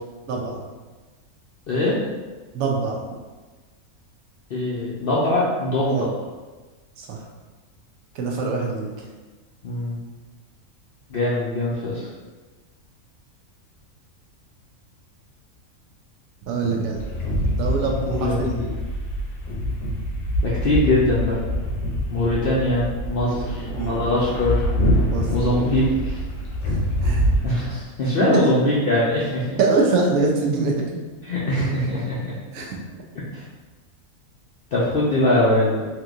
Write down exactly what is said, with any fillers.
ضبع. ايه؟ ضبع. إيه ضبع ضفدع. اه صح. كده فرق واحد ليك. مم. جامد جامد فشخ. أقول لك أنا دولة بحرف قول. ال. ده كتير جدا بقى. موريتانيا، مصر، مدغشقر، بص. موزمبيق. مش فاهم موزمبيق يعني. أول واحدة جت في دماغي. طب خد دي بقى يا ولد.